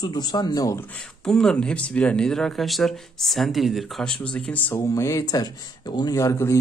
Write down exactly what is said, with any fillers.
dursan ne olur? Bunların hepsi birer nedir arkadaşlar? Sendelidir. Karşımızdakini savunmaya yeter. Onu yargılayabilir.